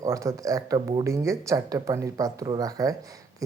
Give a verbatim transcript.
অর্থাৎ একটা বোর্ডিংয়ে চারটে পানির পাত্র রাখায়